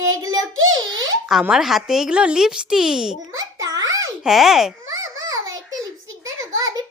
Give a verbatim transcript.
এগুলো কি? আমার হাতে এগুলো লিপস্টিক। তাই? হ্যাঁ।